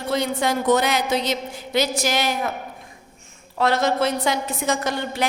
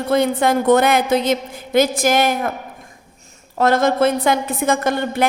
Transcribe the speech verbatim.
कोई इंसान गोरा है तो ये रिच है, और अगर कोई इंसान किसी का कलर ब्लैक